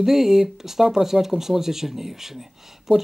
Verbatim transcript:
І став працювати в комсомольці Чернігівщини. Потім